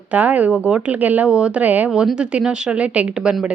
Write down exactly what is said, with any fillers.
ಗೊತ್ತಾ? ಇವಾಗ ಹೋಟ್ಲ್ಗೆಲ್ಲ ಹೋದ್ರೆ ಒಂದು ತಿನ್ನೋಷ್ಟರಲ್ಲೇ ಟೆಂಟ್ ಬಂದ್ಬಿಡುತ್ತೆ.